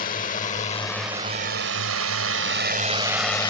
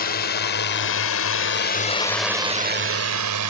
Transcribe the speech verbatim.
(no speech)